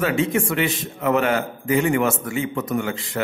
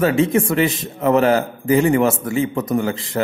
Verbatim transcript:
D K Suresh ಅವರ ದೆಹಲಿ ನಿವಾಸದಲ್ಲಿ ಇಪ್ಪತ್ತೊಂದು ಲಕ್ಷ